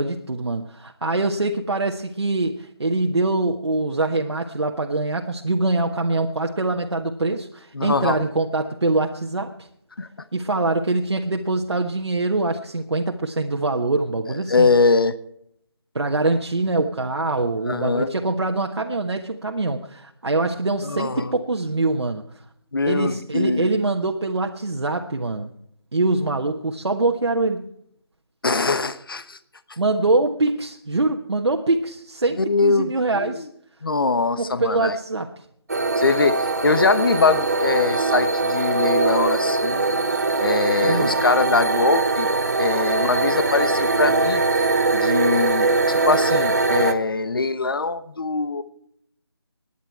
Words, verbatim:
de tudo, mano. Aí eu sei que parece que ele deu os arremates lá pra ganhar, conseguiu ganhar o caminhão quase pela metade do preço, uhum. Entraram em contato pelo WhatsApp e falaram que ele tinha que depositar o dinheiro, acho que cinquenta por cento do valor, um bagulho assim. É... Pra garantir, né, o carro, uhum. o bagulho. Ele tinha comprado uma caminhonete e um caminhão. Aí eu acho que deu uns cento uhum. e poucos mil, mano. Ele, ele, ele mandou pelo WhatsApp, mano. E os malucos só bloquearam ele. Mandou o Pix, juro. Mandou o Pix. cento e quinze mil reais. Nossa, pelo mano. WhatsApp. Você vê, eu já vi é, site de leilão assim. É, hum. Os caras da golpe. É, uma vez apareceu pra mim de tipo assim, é, leilão do